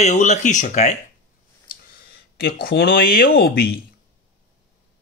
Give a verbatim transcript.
એવું લખી શકાય કે ખૂણો એ ઓ બી